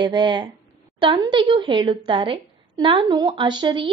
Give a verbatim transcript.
ತಂದೆಯು ಹೇಳುತ್ತಾರೆ, ನಾನು ಅಶರೀರಿ